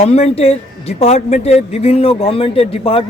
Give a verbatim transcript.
গভর্নমেন্টের ডিপার্টমেন্টে বিভিন্ন গভর্নমেন্টের ডিপার্টমেন্ট